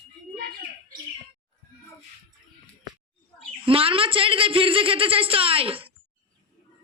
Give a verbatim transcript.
মার মার ছেড়ে দে, ফ্রিজে খেতে চাইছ তো আয়।